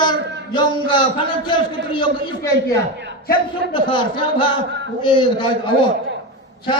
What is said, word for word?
Yung uh, financial secretary yung Israel kaya, Samsung Dakar, siya ba, eh, tayo award.